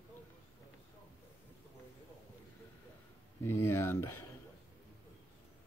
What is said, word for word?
And